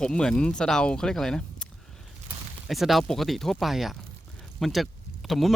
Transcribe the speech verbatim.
ผมเหมือนสะเดาเขาเรียกอะไรนะไอ้สะเดาปกติทั่วไปอ่ะมันจะสมมุติ